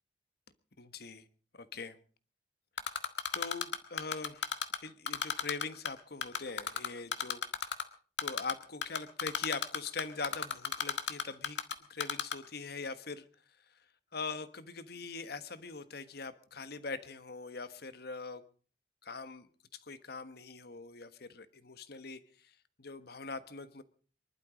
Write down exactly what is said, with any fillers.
जी, okay. तो अ, ये ये जो क्रेविंग्स आपको होते हैं, ये जो तो आपको क्या लगता है कि आपको उस टाइम ज़्यादा भूख लगती है तभी क्रेविंग्स होती है या फिर अ, कभी-कभी ये ऐसा भी होता है कि आप खाली बैठे हों या फिर अ, काम कुछ कोई काम नहीं हो या फिर इमोशनली जो भावनात्मक मत